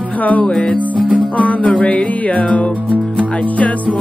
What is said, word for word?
poets on the radio. I just want